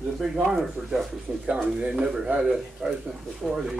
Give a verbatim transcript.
It's a big honor for Jefferson County. They never had a president before. They